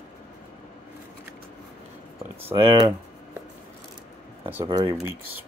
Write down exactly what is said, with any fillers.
But it's there. That's a very weak